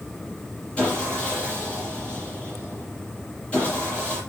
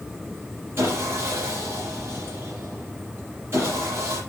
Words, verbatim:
(no speech)